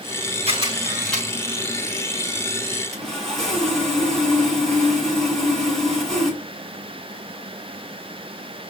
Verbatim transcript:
(no speech)